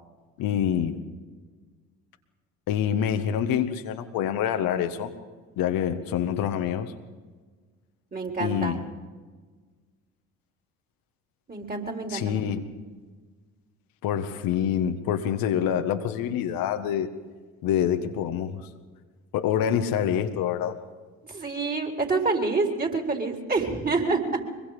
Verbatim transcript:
Y, y me dijeron que inclusive nos podían regalar eso, ya que son nuestros amigos. Me encanta, Y me encanta, me encanta, me encanta. sí, por fin, por fin se dio la, la posibilidad de, de, de que podamos organizar esto, ¿verdad? Sí, estoy feliz, yo estoy feliz.